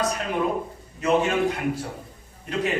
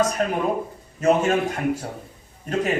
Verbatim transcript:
삶으로 여기는 관점, 이렇게